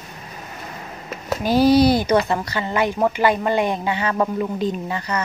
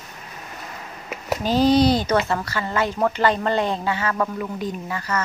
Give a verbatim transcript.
นี่ตัวสำคัญไล่มดไล่แมลงนะคะบำรุงดินนะคะ